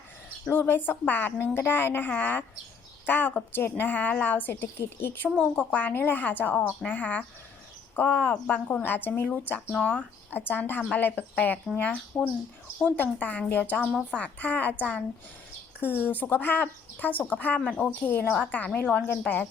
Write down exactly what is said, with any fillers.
รูดไว้สักบาทหนึ่งก็ได้นะคะเก้ากับเจ็ดนะคะราวเศรษฐกิจอีกชั่วโมงกว่าๆนี่แหละค่ะจะออกนะคะก็บางคนอาจจะไม่รู้จักเนาะอาจารย์ทำอะไรแปลกๆอย่างเงี้ยหุ้นหุ้นต่างๆเดี๋ยวจะเอามาฝากถ้าอาจารย์คือสุขภาพถ้าสุขภาพมันโอเคแล้วอากาศไม่ร้อนเกินไปอา